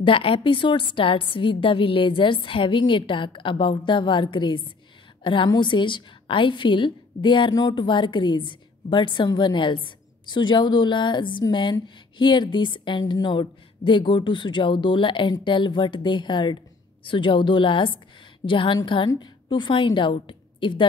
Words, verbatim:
The episode starts with the villagers having a talk about the work race. Ramu says, I feel they are not work race, but someone else. Sujaudola's men hear this and nod. They go to Sujaudola and tell what they heard. Sujaudola asks Jahan Khan to find out if the